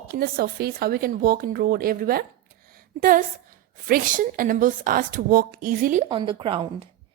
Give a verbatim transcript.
in the surface, how we can walk in road everywhere. Thus, friction enables us to walk easily on the ground.